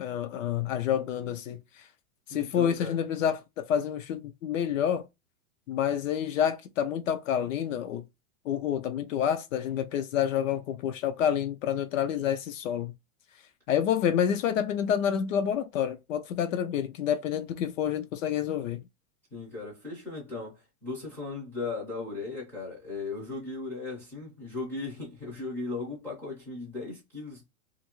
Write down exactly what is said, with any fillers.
a, a, a jogando assim. Se for Então, isso, a gente cara. vai precisar fazer um estudo melhor, mas aí já que está muito alcalina ou, ou, ou tá muito ácida, a gente vai precisar jogar um composto alcalino para neutralizar esse solo. Aí eu vou ver, mas isso vai depender da análise do laboratório. Pode ficar tranquilo, que independente do que for, a gente consegue resolver. Sim, cara, fechou então. Você falando da, da ureia, cara, é, eu joguei ureia assim, joguei, eu joguei logo um pacotinho de dez quilos